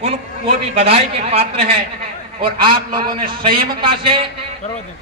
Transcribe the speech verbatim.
उन वो भी बधाई के पात्र हैं और आप लोगों ने संयमता से